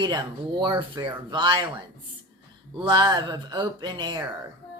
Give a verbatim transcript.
freedom, warfare, violence, love of open air,